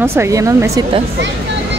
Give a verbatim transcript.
Vamos aquí en las mesitas.